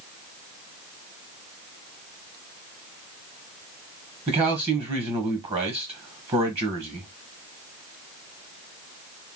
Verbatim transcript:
The cow seems reasonably priced for a Jersey.